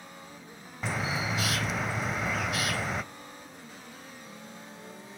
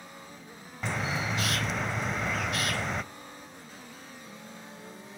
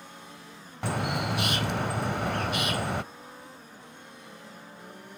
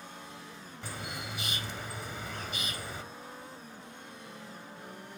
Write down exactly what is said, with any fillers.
(no speech)